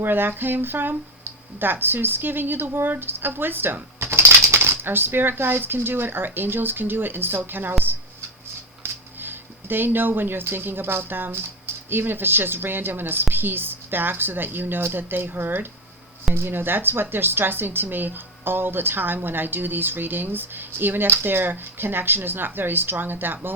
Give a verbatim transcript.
Where that came from, that's who's giving you the words of wisdom. Our spirit guides can do it, our angels can do it, and so can our... They know when you're thinking about them, even if it's just random and a piece back so that you know that they heard. And you know, that's what they're stressing to me all the time when I do these readings, even if their connection is not very strong at that moment.